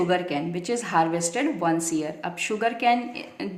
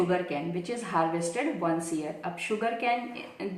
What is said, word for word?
sugar cane which is harvested once a year. अब sugar cane